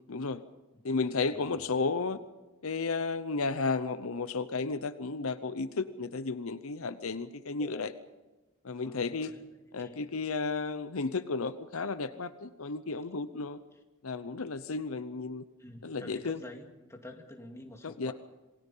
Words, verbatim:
Đúng rồi. Thì mình thấy có một số cái, a, nhà hàng hoặc một một số cái người ta cũng đã có ý thức, người ta dùng những cái hạn chế những cái cây nhựa đấy. Và mình thấy cái, à, cái cái, a, hình thức của nó cũng khá là đẹp mắt đấy, có những cái ống hút nó làm cũng rất là xinh và nhìn Ừm, rất là dễ thương. Cốc giấy, tớ tớ đã từng đi một số Cốc giấy. quận